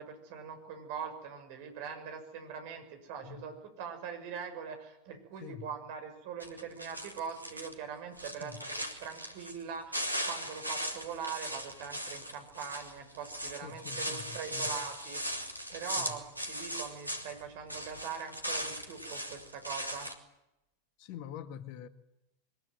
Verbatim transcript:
persone non coinvolte, non devi prendere assembramenti, insomma ci sono tutta una serie di regole per cui si Sì. può andare solo in determinati posti. Io chiaramente per essere più tranquilla, quando lo faccio volare vado sempre in campagna, in posti Sì, sì, veramente sì. ultra isolati, però ti dico mi stai facendo gasare ancora di più con questa cosa. Sì, ma guarda che